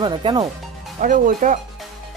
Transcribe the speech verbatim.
মানে কেন? আরে ওইটা